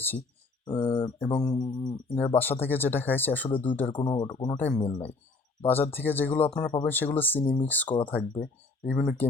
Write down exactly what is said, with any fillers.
এবং এর বাসা থেকে যেটা খাইছি আসলে দুইটার কোনো কোনোটাই মিল নাই। বাজার থেকে যেগুলো আপনারা পাবেন সেগুলো চিনি মিক্স করা থাকবে, বিভিন্ন